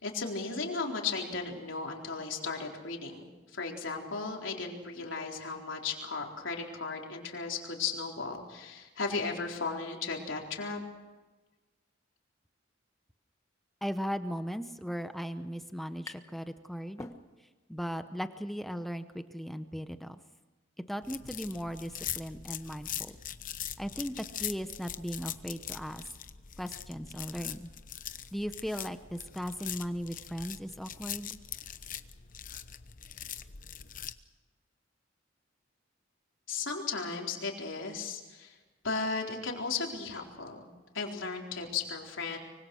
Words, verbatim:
It's amazing how much I didn't know until I started reading. For example, I didn't realize how much car- credit card interest could snowball. Have you ever fallen into a debt trap? I've had moments where I mismanaged a credit card, but luckily I learned quickly and paid it off. It taught me to be more disciplined and mindful. I think the key is not being afraid to ask questions or learn. Do you feel like discussing money with friends is awkward? Sometimes it is, but it can also be helpful. I've learned tips from friends